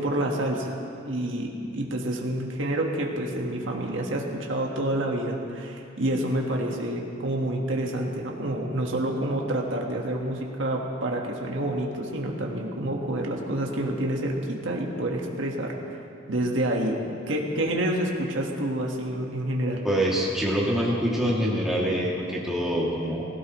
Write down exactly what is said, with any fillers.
por la salsa y, y pues es un género que pues en mi familia se ha escuchado toda la vida y eso me parece como muy interesante, ¿no? Como, no solo como tratar de hacer música para que suene bonito, sino también como coger las cosas que uno tiene cerquita y poder expresar desde ahí. ¿Qué, qué géneros escuchas tú así en general? Pues yo lo que más escucho en general es más que todo como